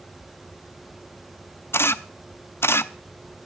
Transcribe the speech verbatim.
(no speech)